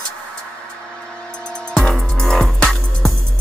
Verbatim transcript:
(no speech)